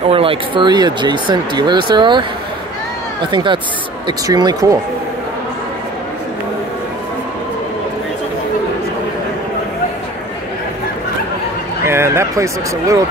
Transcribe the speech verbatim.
or like furry adjacent dealers there are. I think that's extremely cool. And that place looks a little